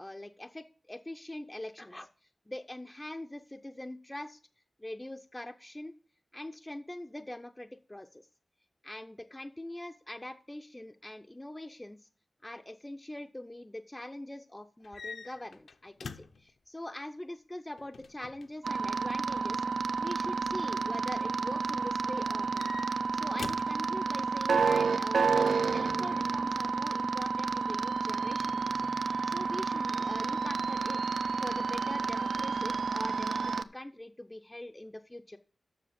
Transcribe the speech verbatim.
uh, like effect, efficient elections. They enhance the citizen trust, reduce corruption, and strengthens the democratic process. And the continuous adaptation and innovations are essential to meet the challenges of modern governance, I could say. So, as we discussed about the challenges and advantages, we should see whether it works in this way or not. So, I would conclude by saying that uh, electoral reforms are more important to the youth generation also. So, we should uh, look after it for the better democracy or democratic country to be held in the future.